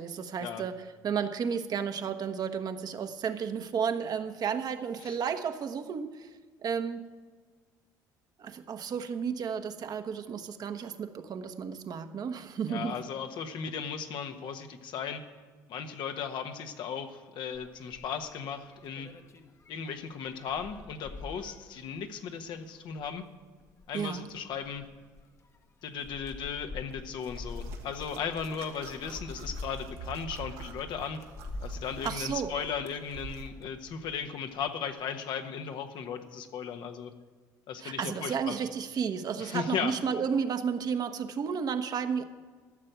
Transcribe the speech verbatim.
Das heißt, äh, Ja. wenn man Krimis gerne schaut, dann sollte man sich aus sämtlichen Foren, ähm, fernhalten und vielleicht auch versuchen, ähm, auf auf Social Media, dass der Algorithmus das gar nicht erst mitbekommt, dass man das mag, ne? Ja, also auf Social Media muss man vorsichtig sein. Manche Leute haben sich's da auch, äh, zum Spaß gemacht, in irgendwelchen Kommentaren unter Posts, die nix mit der Serie zu tun haben, einfach so Ja. zu schreiben: „D d d d d endet so und so.“ Also, einfach nur, weil sie wissen, das ist grade bekannt, schauen viele Leute an, dass sie dann Ach irgend 'nen so. Spoiler in irgend 'nen, äh, zufälligen Kommentarbereich reinschreiben, in der Hoffnung, Leute zu spoilern. Also, das finde ich ja Also, das ist ja eigentlich furchtbar. richtig fies. Also, das hat noch Ja. nicht mal irgendwie was mit dem Thema zu tun und dann schreiben die